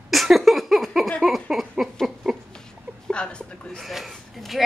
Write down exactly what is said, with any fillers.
Honest the glue sticks.